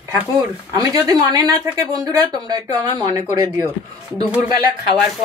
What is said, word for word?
ঠাকুর আমি যদি মনে না থাকে বন্ধুরা তোমরা একটু আমার মনে করে দিও দুপুরবেলা খাওয়ার